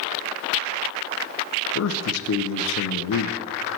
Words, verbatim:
First escape was in the week.